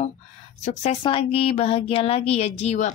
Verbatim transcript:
sukses lagi, bahagia lagi ya jiwa